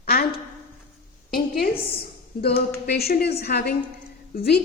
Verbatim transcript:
And in case the patient is having weak